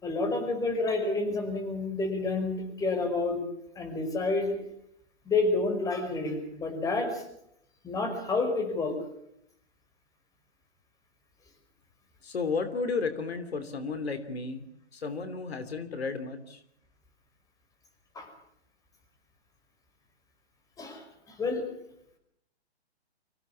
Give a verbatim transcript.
A lot of people try reading something they didn't care about and decide they don't like reading, but that's not how it works. So, what would you recommend for someone like me, someone who hasn't read much? Well,